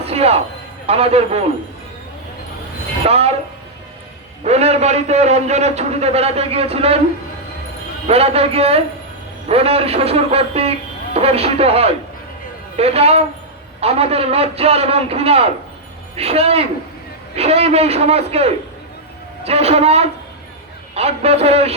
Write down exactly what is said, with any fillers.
আমাদের বোন, তার বোনের বাড়িতে রমজানের ছুটিতে বেড়াতে গিয়েছিলেন। বেড়াতে গিয়ে বোনের শ্বশুর কর্তৃক ধর্ষিত হয়। এটা আমাদের লজ্জার এবং ঘৃণার। সেই সেই এই সমাজকে, যে সমাজ আট বছরের